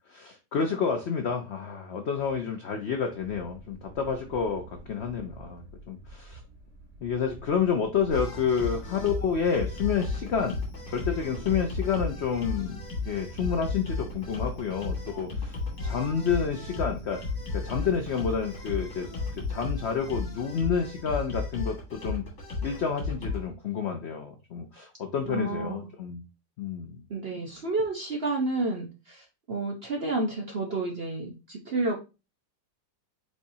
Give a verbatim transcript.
그러실 것 같습니다. 아 어떤 상황인지 좀 잘 이해가 되네요. 좀 답답하실 것 같긴 하네요. 아 그 좀 이게 사실 그러면 좀 어떠세요? 그 하루에 수면 시간 절대적인 수면 시간은 좀 예 충분하신지도 궁금하고요. 또 잠드는 시간 그러니까 그러니까 잠드는 시간보다는 그 이제 그 잠자려고 눕는 시간 같은 것도 좀 일정하신지도 좀 궁금한데요. 좀 어떤 편이세요? 아. 좀 음. 네. 수면 시간은 어 최대한 제 저도 이제 지키려